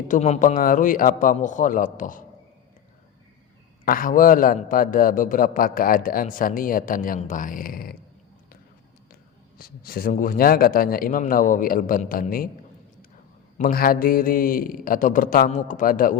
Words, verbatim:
itu mempengaruhi apa mukhalatah, ahwalan pada beberapa keadaan saniyatan yang baik. Sesungguhnya katanya Imam Nawawi Al-Bantani, menghadiri atau bertamu kepada